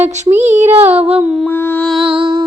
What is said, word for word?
Lakshmi Ravamma.